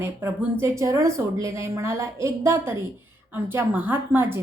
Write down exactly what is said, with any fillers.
प्रभूंचे चरण सोडले नाही. म्हणाला एकदा तरी आमच्या महात्माजी